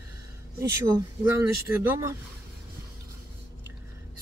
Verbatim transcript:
Ничего, главное, что я дома.